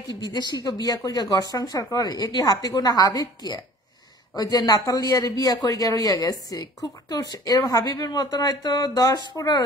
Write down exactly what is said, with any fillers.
কি বিদেশিকে বিয়া করিয়া ঘর সংসার করে? এটি হাতে গোনা হাবিব কে? ওই যে নাতালিয়ার বিয়া করিয়া রইয়া গেছে, খুব এর হাবিবের মতন হয়তো দশ পনেরো